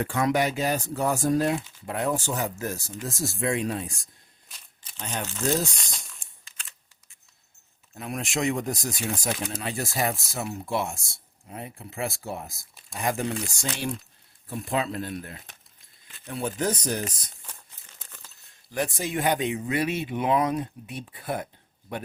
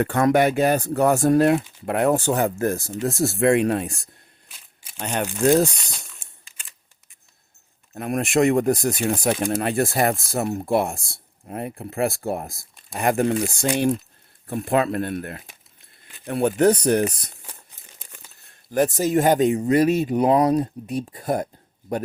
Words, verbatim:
the combat gas gauze in there, but I also have this, and this is very nice. I have this, and I'm going to show you what this is here in a second, and I just have some gauze, alright, compressed gauze. I have them in the same compartment in there. And what this is, let's say you have a really long, deep cut,